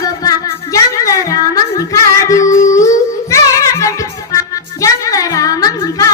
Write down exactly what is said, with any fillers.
जंगरा मंग दिखा दूं, तेरा कर जंगरा मंग दिखा